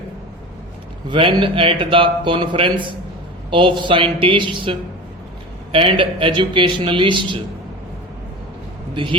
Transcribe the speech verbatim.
When at the conference of scientists and educationalists, he